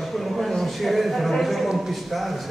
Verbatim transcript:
Quello poi non si vede, non bisogna conquistarsi.